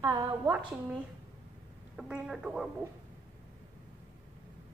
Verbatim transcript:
uh, watching me, for being adorable.